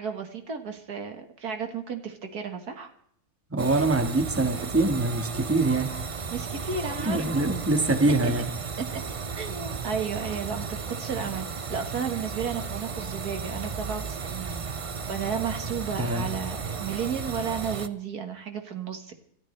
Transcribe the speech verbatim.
حاجة بسيطة بس في حاجات ممكن تفتكرها، صح؟ هو انا معديه بسنتين يعني مش كتير يعني. مش كتير، أنا عارفة. ل- لسه فيها يعني. أيوه أيوه، لا ما تفقدش الأمل. لا أصل أنا بالنسبة لي أنا في عنق الزجاجة، أنا سبعة وتسعين، فأنا لا محسوبة على ميلينيال ولا أنا جنزي، أنا حاجة في النص.